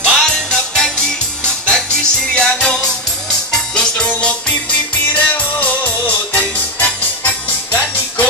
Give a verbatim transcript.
Πάρε να πτάκι, πτάκι Συριανό, το στρώμο πιπιπιρεώτη.